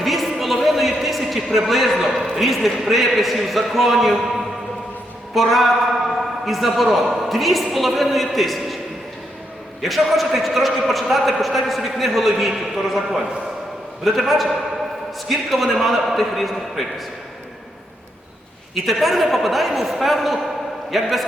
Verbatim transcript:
Дві з половиною тисячі приблизно різних приписів, законів, порад і заборон. Дві з половиною тисячі. Якщо хочете трошки почитати, почитайте собі книгу Левітів, Второзаконня. Будете бачити, скільки вони мали отих різних приписів. І тепер ми попадаємо в певну, як би